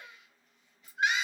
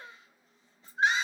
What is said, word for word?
(no speech)